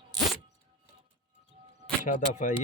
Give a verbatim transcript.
সাদা পাই